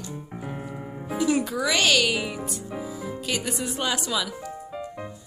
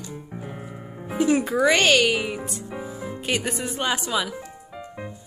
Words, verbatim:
Great! Okay, this is the last one.